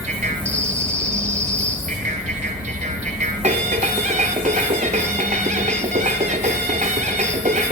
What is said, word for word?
(no speech)